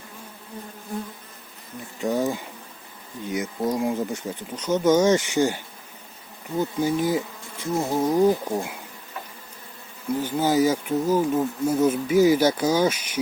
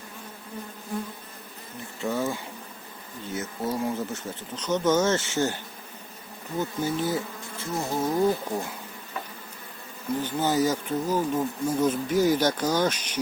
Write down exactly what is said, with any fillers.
Нектар є, кормом забезпечено. То що, до речі, тут мені цього року, не знаю як то роблю, медозбір йде краще.